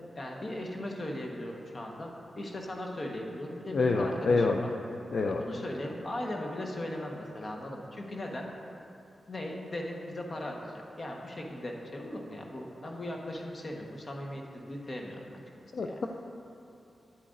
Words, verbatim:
Yani bir eşime söyleyebiliyorum şu anda. İşte sana söyleyebiliyorum. Bir de bir kız Eyvallah, arkadaşım var. eyvallah, E bunu eyvallah. söyleyeyim. Aileme bile söylemem mesela, anladın mı? Çünkü neden? Ne? Deniz bize para atacak. Yani bu şekilde şey olur mu ya? Bu, ben bu yaklaşımı sevmiyorum. Bu samimiyetsizliği sevmiyorum açıkçası Ya, yani.